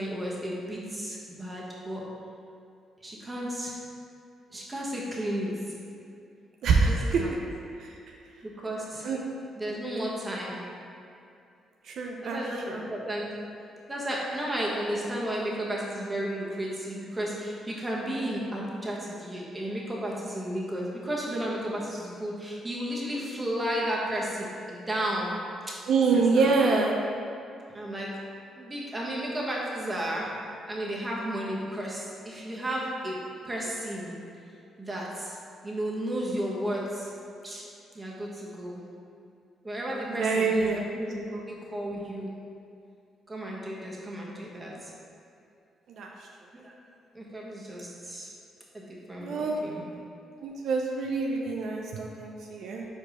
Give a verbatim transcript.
was a bit bad, but she can't she can't say clean it. She just can't because Mm, there's no more time. true. That's why That's it's true. very important. That's why now I understand why makeup artist is very lucrative because you can be in Abuja today, a makeup artist in Lagos. Because you know that makeup artist is good, you will literally fly that person down, for Mm, example. yeah. I'm like, big, I mean, makeup artists are, I mean, they have money because if you have a person that, you know, knows your words, you're good to go. Wherever the person Very is, the good. person will probably call you, come and do this, come and do that. That's true. Makeup is just a different ball Well, game. it was really, really nice talking to you.